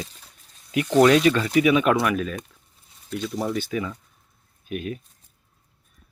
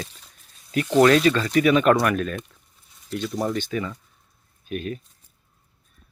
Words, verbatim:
ती कोळ्याची घरटी त्यानं काढून आणलेली आहेत. हे जे तुम्हाला दिसते ना, हे हे